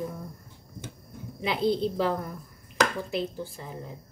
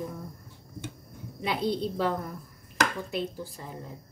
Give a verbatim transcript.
naiibang potato salad.